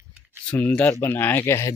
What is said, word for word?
सुंदर बनाया गया है।